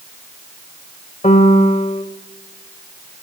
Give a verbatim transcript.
(no speech)